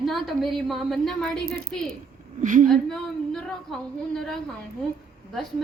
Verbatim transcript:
ना तो मेरी माँ मन्ना मारी करती और मैं नरा खाऊं हूँ नरा खाऊं हूँ बस